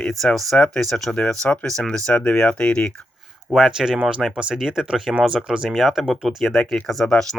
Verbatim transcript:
І це все тисяча дев'ятсот вісімдесят дев'ятий рік. Ввечері можна і посидіти, трохи мозок розім'яти, бо тут є декілька задач